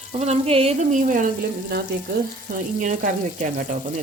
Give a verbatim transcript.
അപ്പോൾ നമുക്ക് ഏത് മീൻ വേണമെങ്കിലും ഇതിനകത്തേക്ക് ഇങ്ങനെ കറി വെക്കാം കേട്ടോ. അപ്പോൾ